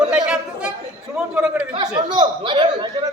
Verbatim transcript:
সুমন জোরে করে দিচ্ছে।